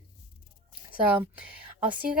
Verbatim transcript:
So I'll see you guys